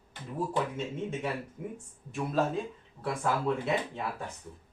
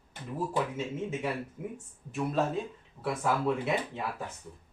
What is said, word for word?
dua koordinat ni dengan ni jumlah dia bukan sama dengan yang atas tu.